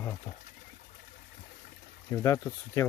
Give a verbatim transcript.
багато. І вода тут суттєво